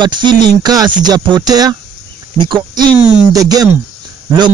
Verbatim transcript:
but feeling kaa sijapotea, niko in the game long